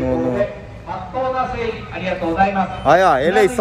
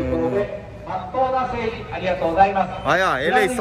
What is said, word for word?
ありがとうございます。あ、や、エレイ